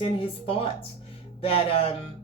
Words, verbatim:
in his thoughts, that um,